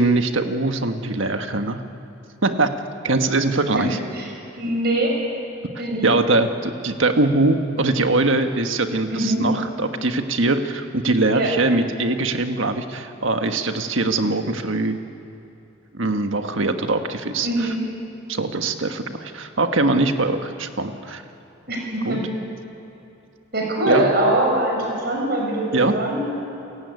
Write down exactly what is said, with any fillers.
Nicht der U, sondern die Lerche, ne? Kennst du diesen Vergleich? Nee. Ja, der, der, der Uhu, also die Eule ist ja das nachtaktive Tier und die Lerche, mit E geschrieben, glaube ich, ist ja das Tier, das am Morgen früh mh, wach wird oder aktiv ist. Mhm. So, das ist der Vergleich. Ah, kennen wir nicht bei euch. Spannend. Gut. Ja, cool. Ja. Auch interessant, mal wieder. Ja.